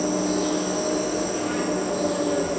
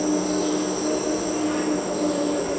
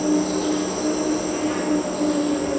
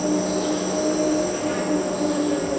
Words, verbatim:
(no speech)